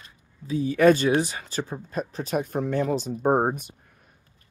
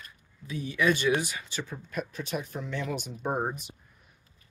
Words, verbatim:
the edges to pr protect from mammals and birds.